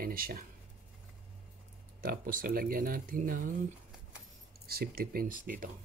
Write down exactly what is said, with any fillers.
Ayan na siya. Tapos lalagyan natin ng safety pins dito.